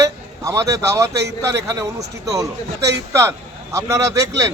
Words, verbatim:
আমাদের দাওয়াতে ইফতার এখানে অনুষ্ঠিত হলো। ইফতার আপনারা দেখলেন।